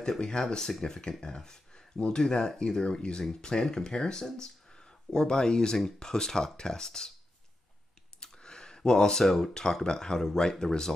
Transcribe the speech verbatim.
that we have a significant f. And we'll do that either using planned comparisons or by using post hoc tests. We'll also talk about how to write the result